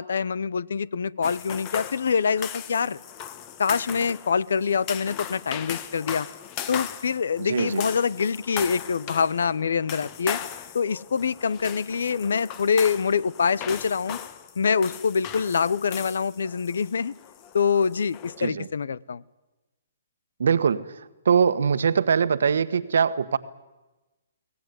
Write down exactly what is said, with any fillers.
आता है, मम्मी बोलती हैं कि तुमने कॉल क्यों नहीं किया? फिर रियलाइज़ होता है कि यार काश मैं कॉल कर लिया होता, मैंने तो अपना टाइम वेस्ट कर दिया। तो फिर जी, देखिए जी। बहुत ज़्यादा गिल्ट की एक भावना मेरे अंदर आती है। तो इसको भी कम करने के लिए मैं थोड़े-मोड़े उपाय सोच रहा हूँ। मैं उसको बिल्कुल लागू करने वाला हूँ अपनी ज़िंदगी में। तो जी, इस जी, तरीके जी। से मैं करता हूँ। बिल्कुल, तो मुझे तो पहले बताइए कि क्या उपाय